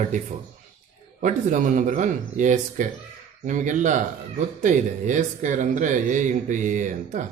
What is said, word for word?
thirty-four. What is Roman number one? A square. ನಿಮಗೆಲ್ಲ ಗೊತ್ತೇ ಇದೆ. A square ಅಂದರೆ A into A ಅಂತ.